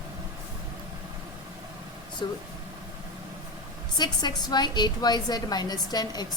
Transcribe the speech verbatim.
So six x y, eight y z minus ten x